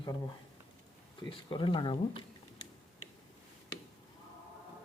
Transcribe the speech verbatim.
করব, পিস করে লাগাবো।